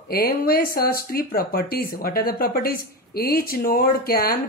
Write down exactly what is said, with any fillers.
M W S has three properties. What are the properties? Each node can